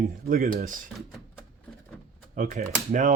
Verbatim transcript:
Look at this. Okay, now